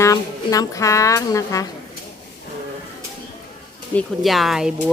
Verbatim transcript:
น้ำน้ำค้างนะคะนี่คุณยายบัว